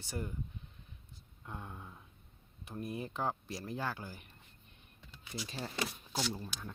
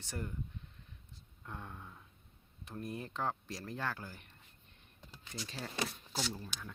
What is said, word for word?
เซอร์ตรงนี้ก็เปลี่ยนไม่ยากเลยเพียงแค่ก้มลงมานะ